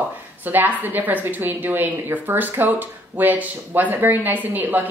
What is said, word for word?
So that's the difference between doing your first coat, which wasn't very nice and neat looking,